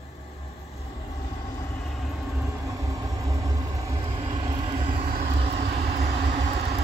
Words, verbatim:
(no speech)